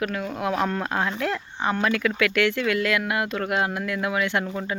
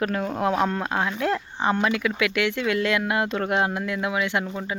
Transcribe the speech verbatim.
భక్తుని అమ్మ అంటే అమ్మని ఇక్కడ పెట్టేసి వెళ్ళి అన్న త్వరగా అన్నం తిందాం అనేసి అనుకుంటున్నాను.